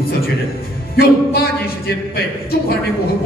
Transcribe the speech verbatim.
色确认，用八年时间被中华人民共和国